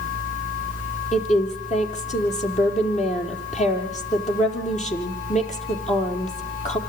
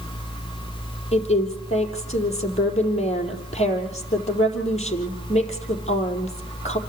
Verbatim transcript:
It is thanks to the suburban man of Paris that the revolution, mixed with arms,